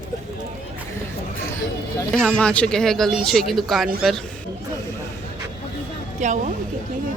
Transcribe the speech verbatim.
हम आ चुके हैं गलीचे की दुकान पर। क्या हुआ?